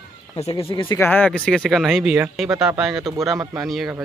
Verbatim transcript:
ऐसे किसी किसी का है, किसी किसी का नहीं भी है, नहीं बता पाएंगे तो बुरा मत मानिएगा भाई।